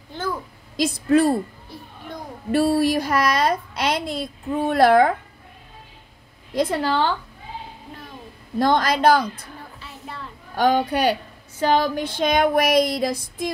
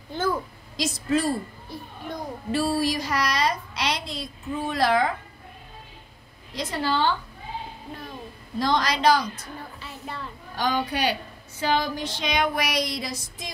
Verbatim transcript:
Blue. It's blue. It's blue. Do you have any ruler? Yes or no? No. No, I don't. No, I don't. Okay. So Michelle weighed the stew.